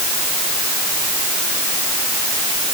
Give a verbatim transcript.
(no speech)